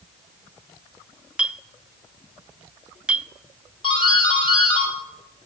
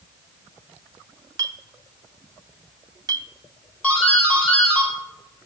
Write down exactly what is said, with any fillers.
(no speech)